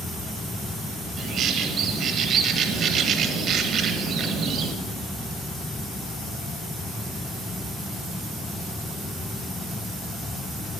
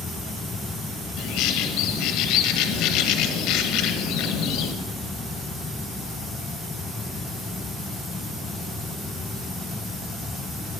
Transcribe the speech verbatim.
(no speech)